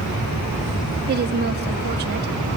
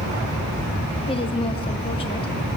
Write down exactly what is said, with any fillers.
It is most unfortunate.